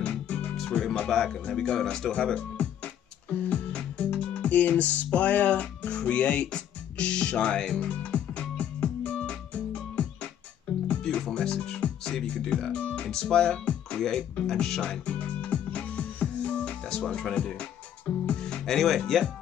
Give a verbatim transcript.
threw it in my bag, and there we go, and I still have it. Inspire, create, shine. Beautiful message. See if you can do that. Inspire, create, and shine. That's what I'm trying to do. Anyway, yeah.